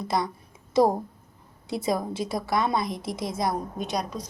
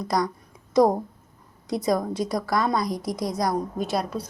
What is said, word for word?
होता तो तिचं जिथं काम आहे तिथे जाऊन विचारपूस